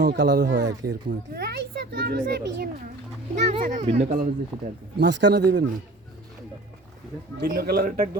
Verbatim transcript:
কালারের হয় আর কি, এরকম আর কি ভিন্ন কালারের যে সেটা আর কি মাঝখানে দিবেন না, ভিন্ন কালারেরটা একদম